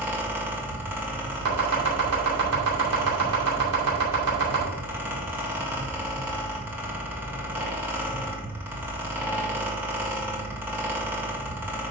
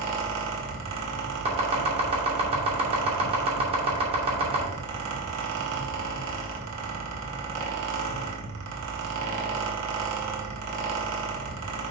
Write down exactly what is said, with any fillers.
(no speech)